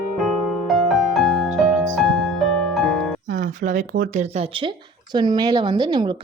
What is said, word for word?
ஃபுல்லாகவே கோர்த்து எடுத்தாச்சு. ஸோ மேலே வந்து உங்களுக்கு